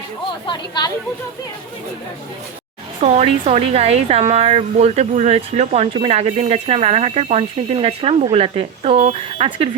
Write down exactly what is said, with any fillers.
Sorry sorry guys, আমার বলতে ভুল হয়েছিল। পঞ্চমীর আগের দিন গেছিলাম রানাঘাটের, পঞ্চমীর দিন গেছিলাম বগুলাতে। তো আজকের